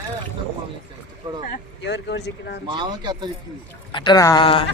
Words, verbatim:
అట్టనా